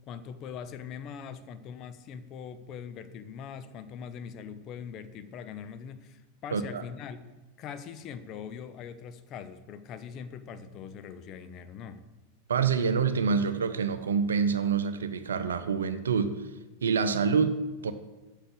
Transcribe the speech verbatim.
cuánto puedo hacerme más, cuánto más tiempo puedo invertir más, cuánto más de mi salud puedo invertir para ganar más dinero. Parce, al Total. final, casi siempre, obvio, hay otros casos, pero casi siempre, parce, todo se reduce a dinero, ¿no? Parce, y en últimas, yo creo que no compensa uno sacrificar la juventud y la salud por